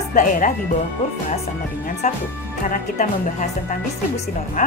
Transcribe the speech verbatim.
daerah di bawah kurva sama dengan satu. Karena kita membahas tentang distribusi normal,